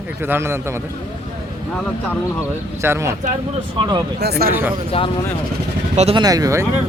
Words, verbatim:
একটু ধারণা দেন তো আমাদের। চার মন হবে। চার মন চার মনে শর্ট হবে। চার মনে হবে। কতখানে আসবে ভাই?